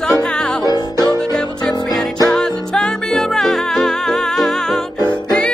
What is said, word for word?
somehow. Though the devil trips me and he tries to turn me around.